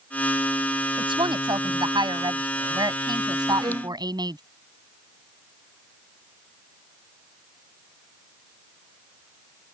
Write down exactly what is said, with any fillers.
It swung itself into the higher register, where it came to a stop before A major.